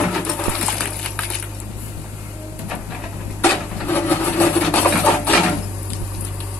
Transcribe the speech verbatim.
(no speech)